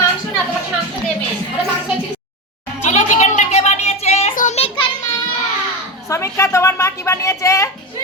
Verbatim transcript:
মাংস না, তোমাকে মাংস দেবে। চিলি চিকেনটা কে বানিয়েছে? সমীক্ষার মা। সমীক্ষা, তোমার মা কি বানিয়েছে?